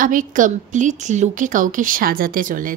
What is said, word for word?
আমি কমপ্লিট লুকে কাউকে সাজাতে চলে